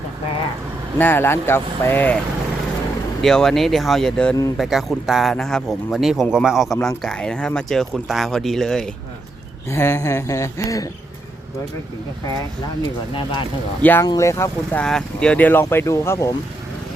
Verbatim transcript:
กาแฟหน้าร้านกาแฟเดี๋ยววันนี้เดี๋ยวเราจะเดินไปกับคุณตานะครับผมวันนี้ผมก็มาออกกำลังกายนะฮะมาเจอคุณตาพอดีเลยเคยไปกินกาแฟร้านนี้ก่อนหน้าบ้านเท่าไหร่ยังเลยครับคุณตาเดี๋ยวเดี๋ยวลองไปดูครับผม